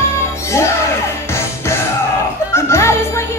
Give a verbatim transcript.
Yes! Yeah! And that is what you